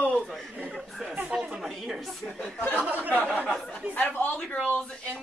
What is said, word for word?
Sorry, salt in my ears. Out of all the girls in